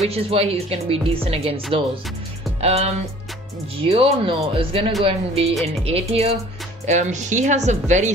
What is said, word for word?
which is why he's going to be decent against those. Um, Giorno is going to go ahead and be in A tier. Um, he has a very